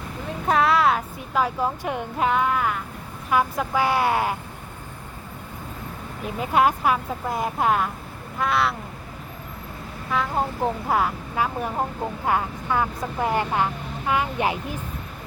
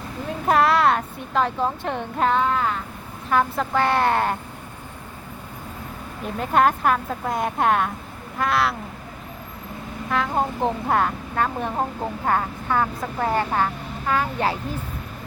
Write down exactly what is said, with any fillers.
นี่ค่ะสีต่อยกองเฉิงค่ะไทม์สแควร์เห็นไหมคะไทม์สแควร์ค่ะห้างห้างฮ่องกงค่ะหน้าเมืองฮ่องกงค่ะไทม์สแควร์ค่ะห้างใหญ่ที่